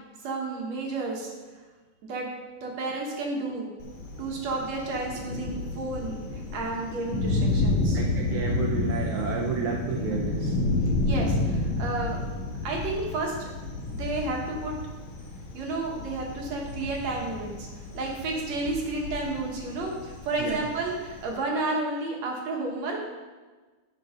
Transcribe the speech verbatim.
some measures that the parents can do to stop their child's using phone and gaming restrictions. Exactly, I would li- uh, I would love to hear this. Yes, uh, I think first they have to put, you know, they have to set clear time limits, like fixed daily screen time rules, you know. For Yeah. example, uh, one hour only after homework